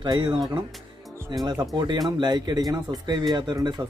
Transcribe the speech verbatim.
Try ചെയ്ത് നോക്കണം. ഞങ്ങളെ സപ്പോർട്ട് ചെയ്യണം, ലൈക്ക് അടിക്കണം, സബ്സ്ക്രൈബ് ചെയ്യാത്തവരുണ്ടെങ്കിൽ